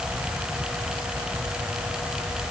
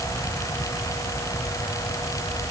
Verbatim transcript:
(no speech)